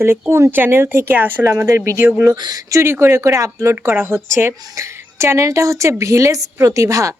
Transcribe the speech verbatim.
আসলে কোন চ্যানেল থেকে আসলে আমাদের ভিডিওগুলো চুরি করে করে আপলোড করা হচ্ছে। চ্যানেলটা হচ্ছে ভিলেজ প্রতিভা।